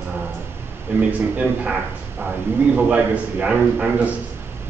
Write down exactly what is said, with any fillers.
uh, it makes an impact. Uh, you leave a legacy. I'm, I'm just